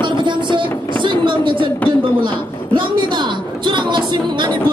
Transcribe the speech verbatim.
Arpejam se sing mau ngecen din pemula. Long nita curang lasing ngani